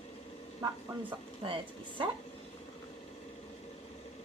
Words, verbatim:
That one's up there to be set.